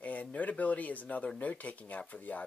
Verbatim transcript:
And Notability is another note-taking app for the iPad.